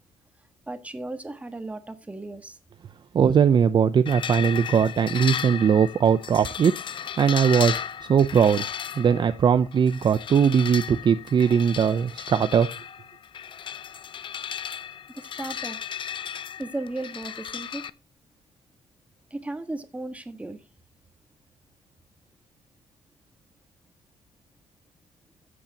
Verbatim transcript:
But she also had a lot of failures. Oh, tell me about it. I finally got an decent loaf out of it and I was so proud. Then I promptly got too busy to keep feeding the starter. The starter is the real boss, isn't it? It has its own schedule.